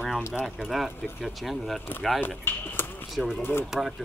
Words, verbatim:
Around back of that to catch into that to guide it. So with a little practice